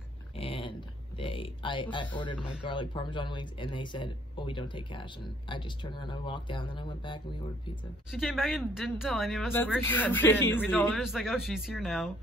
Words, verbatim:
and they, I, I ordered my garlic Parmesan wings, and they said, oh, we don't take cash, and I just turned around, I walked down, and I went back, and we ordered pizza. She came back and didn't tell any of us That's where she had been. We all were just like, oh, she's here now.